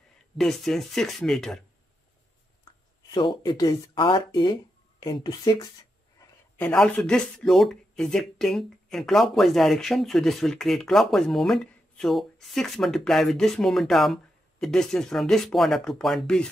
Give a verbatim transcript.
distance six meter. So it is R A into six, and also this load is acting in clockwise direction, so this will create clockwise movement. So six multiplied with this moment arm, the distance from this point up to point B is